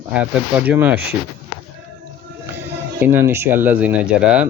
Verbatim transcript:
আয়াতের তর্জমা আসি। ইন্নান নিশ্চয় আল্লাযিনা যারা